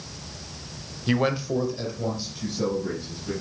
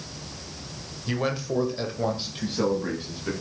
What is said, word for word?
He went forth at once to celebrate his victory.